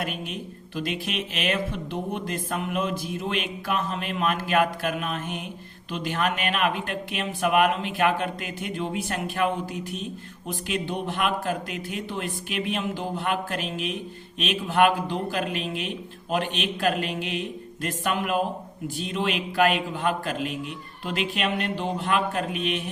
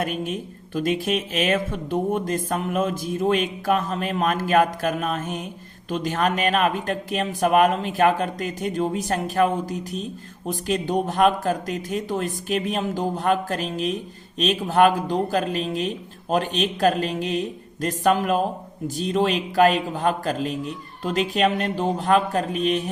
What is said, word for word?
करेंगे तो देखिए एफ दो दशमलव जीरो एक का हमें मान ज्ञात करना है। तो ध्यान देना, अभी तक के हम सवालों में क्या करते थे, जो भी संख्या होती थी उसके दो भाग करते थे, तो इसके भी हम दो भाग करेंगे, एक भाग दो कर लेंगे और एक कर लेंगे दशमलव जीरो एक का एक भाग कर लेंगे। तो देखिए हमने दो भाग कर लिए हैं।